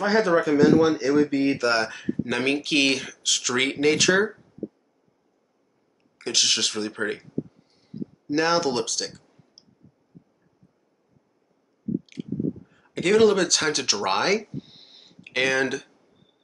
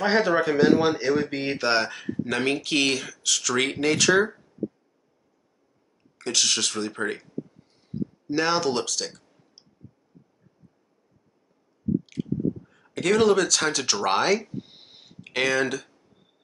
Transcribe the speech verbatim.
If I had to recommend one, it would be the Namiki Street Nature. It's just really pretty. Now the lipstick. I gave it a little bit of time to dry, and